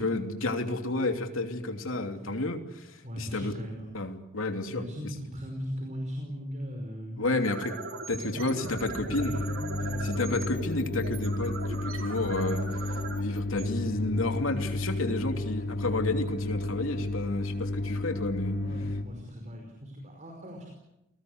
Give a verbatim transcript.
Tu veux te garder pour toi et faire ta vie comme ça, euh, tant mieux. Et Ouais, si t'as besoin. j'espère. Enfin, ouais, bien sûr. Mais T'imagines, si- c'est très vite comment ils sont, mon gars. euh, Ouais, mais après, peut-être que tu vois, si t'as pas de copine, si t'as pas de copine et que t'as que des potes, tu peux toujours euh, vivre ta vie normale. Je suis sûr qu'il y a des gens qui, après avoir gagné, continuent à travailler. Je sais pas, je sais pas ce que tu ferais, toi, mais. Ouais, moi, ce serait pareil. Je pense que, bah, ah, alors, je